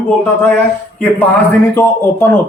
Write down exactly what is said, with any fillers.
बोलता था यार कि पांच दिन ही तो ओपन होता